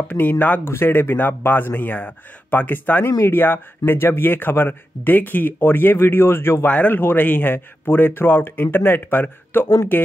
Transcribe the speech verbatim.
अपनी नाक घुसेड़े बिना बाज नहीं आया। पाकिस्तानी मीडिया ने जब ये खबर देखी और ये वीडियोस जो वायरल हो रही हैं पूरे थ्रू आउट इंटरनेट पर, तो उनके